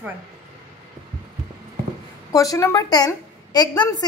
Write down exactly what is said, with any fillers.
question number ten एकदम